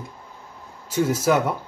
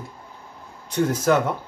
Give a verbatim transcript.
to the server.